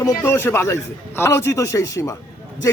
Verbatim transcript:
মধ্যেও সে বাজাইছে, আলোচিত সেই সীমা।